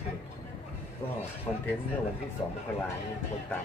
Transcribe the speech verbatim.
ก็คอนเทนต์เมื่อวันที่สองมกราคมคนตาม